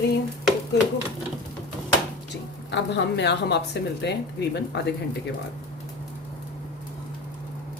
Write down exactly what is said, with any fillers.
Cooker को जी। अब हम हम आपसे मिलते हैं तकरीबन आधे घंटे के बाद।